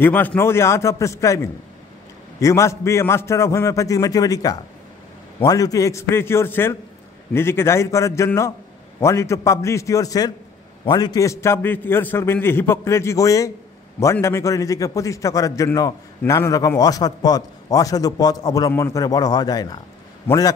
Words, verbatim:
You must know the art of prescribing. You must be a master of homeopathic mathematica. Only to express yourself, নিজেকে জাহির করার জন্য, only to publish yourself, only to establish yourself in the Hippocratic way, ভণ্ডামি করে নিজেকে প্রতিষ্ঠা করার জন্য নানা রকম অসৎ পথ অসাধু পথ অবলম্বন করে বড় হওয়া যায় না। মনে